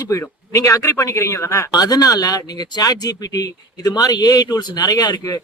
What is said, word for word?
போயிடும். நீங்க அக்ரி பண்ணிக்கிறீங்க தானே? அதனால நீங்க சாட் ஜிபிடி இது மாதிரி ஏஐ டூல்ஸ் நிறைய இருக்கு.